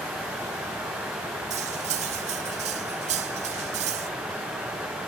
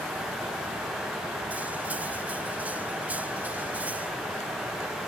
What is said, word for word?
(no speech)